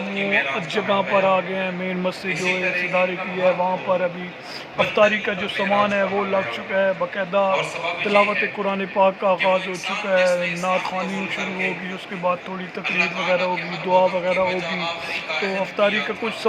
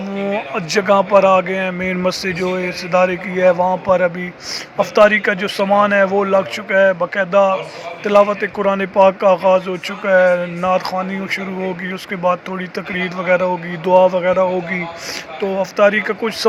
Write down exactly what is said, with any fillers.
जगह पर आ गए हैं। मेन मस्जिद जो है सिदारे की है, वहाँ पर अभी अफ्तारी का जो सामान है वो लग चुका है। बाकायदा तिलावत कुरान पाक का आगाज़ हो चुका है, नात ख़वानी शुरू होगी, उसके बाद थोड़ी तकरीर वगैरह होगी, दुआ वगैरह होगी। तो अफ्तारी का कुछ